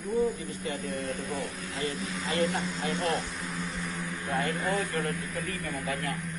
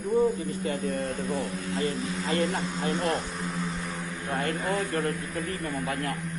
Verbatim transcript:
Dua jenis dia ada tegok. Iron, iron lah, iron ore. Iron ore geologically memang banyak.